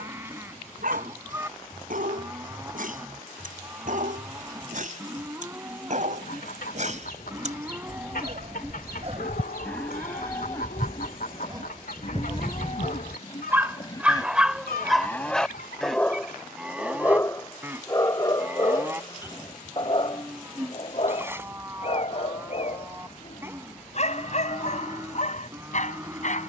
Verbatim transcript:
(no speech)